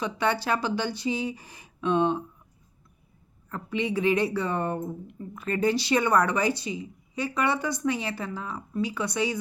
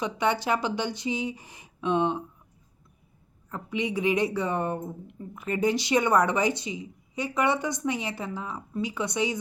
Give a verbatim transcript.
स्वतःच्याबद्दलची आपली ग्रेडे ग क्रेडेन्शियल वाढवायची हे कळतच नाही आहे त्यांना. मी कसंही